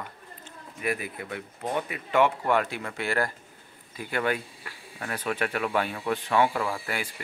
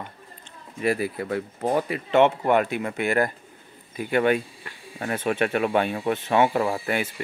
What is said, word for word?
ये देखिए भाई, बहुत ही टॉप क्वालिटी में पेड़ है। ठीक है भाई, मैंने सोचा चलो भाइयों को शौक करवाते हैं इस